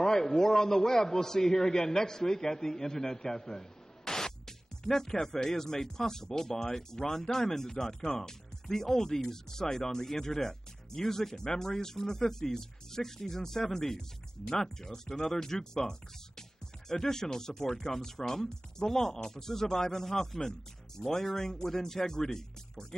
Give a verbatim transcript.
All right, War on the Web we'll see here again next week at the Internet Cafe. Net Cafe is made possible by Ron Diamond dot com, the oldies site on the Internet. Music and memories from the fifties, sixties, and seventies, not just another jukebox. Additional support comes from the law offices of Ivan Hoffman, Lawyering with Integrity, for